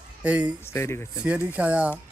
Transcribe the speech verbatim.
এই সেরি খায়া